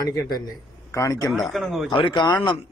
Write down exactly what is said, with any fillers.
കാണിക്കട്ടെ, കാണിക്കണ്ട, അവര് കാണണം.